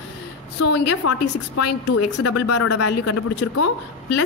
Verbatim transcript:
So இங்கே forty six point two X double பாரோட value கண்டுபிடிச்சிருக்கோம். Plus